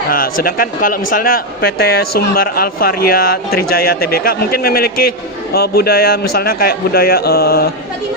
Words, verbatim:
Nah, sedangkan kalau misalnya P T Sumbar Alvaria Trijaya Tbk mungkin memiliki uh, budaya misalnya kayak budaya uh,